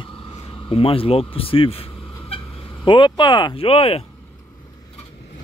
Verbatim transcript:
o mais logo possível. Opa, joia!